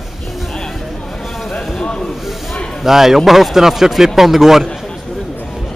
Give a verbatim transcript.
Nej, jobba höfterna, försök flippa om det går.